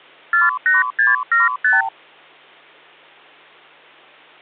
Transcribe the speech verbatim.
(no speech)